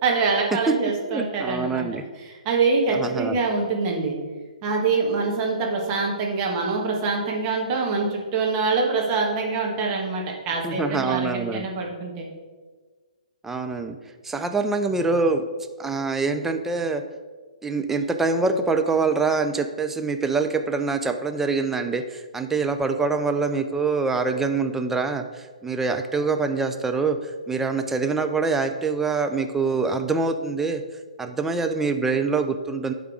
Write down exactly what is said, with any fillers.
అని వెటకారం చేస్తూ ఉంటారనమాట. అవునండి. అది చాలా ఖచ్చితంగా ఉంటుందండి. అది మనసంతా ప్రశాంతంగా, మనం ప్రశాంతంగా ఉంటాం. మన చుట్టూ ఉన్నవాళ్ళు ప్రశాంతంగా ఉంటారనమాట. కాసేపైనా అవునండి. అరగంటైనా పడుకుంటే. అవునండి. సాధారణంగా మీరు ఆహ్, ఏంటంటే ఇన్ ఇంత టైం వరకు పడుకోవాలిరా అని చెప్పేసి మీ పిల్లలకెప్పుడన్నా చెప్పడం జరిగిందా అండి? అంటే ఇలా పడుకోవడం వల్ల మీకు ఆరోగ్యంగా ఉంటుందిరా, మీరు యాక్టివ్‌గా పనిజేస్తారు. మీరేమన్నా చదివినా కూడా యాక్టివ్‌గా మీకు అర్థమవుతుంది. అర్థమయ్యి అది మీ బ్రెయిన్‌లో గుర్తుంటుంది.